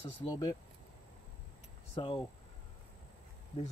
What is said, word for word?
Just a little bit. So